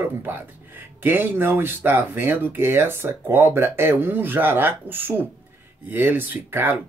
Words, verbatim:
compadre. Quem não está vendo que essa cobra é um jaracuçu? E eles ficaram